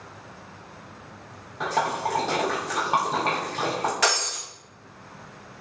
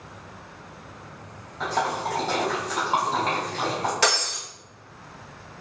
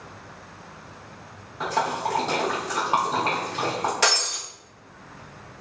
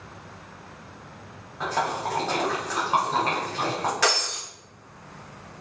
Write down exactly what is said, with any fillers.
(no speech)